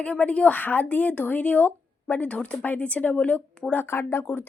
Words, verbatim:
একেবারে কেউ হাত দিয়ে ধরে হোক মানে ধরতে পাইতেছে না বলেও পুরা কান্না করতে